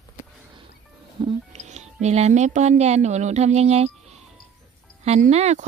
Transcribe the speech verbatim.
เวลาแม่ป้อนยาหนูหนูทำยังไงหันหน้า